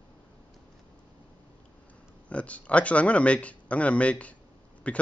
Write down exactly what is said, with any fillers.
That's actually I'm going to make I'm going to make